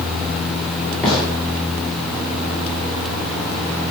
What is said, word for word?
(no speech)